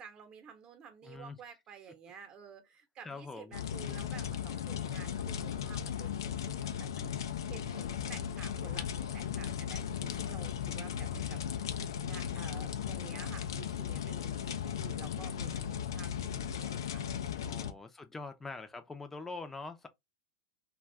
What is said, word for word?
จัง เรามีทำนู่นทำอนี่วอืม อกแวกไป อย่างเงี้ย เออ กับ ครับยี่สิบ ผม นาที แล้วแบบเหมือนเราคุยงาน ก็รู้สึกว่า มันดูมีเหตุผล แบบเหตุผลที่แตกต่าง ผลลัพธ์ที่แตกต่างกันได้จริง ซึ่งเราคิดว่าแบบ แบบงาน เอ่อ ตรงเนี้ยค่ะ วิธีเนี้ยเป็นวิธีที่ดี แล้วก็มีประสิทธิภาพที่ดีด้วยค่ะ โอ้โฮ สุดยอดมากเลยครับ Pomodoro เนาะ ส